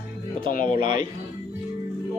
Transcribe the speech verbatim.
บ่ต้องมาบ่หลาย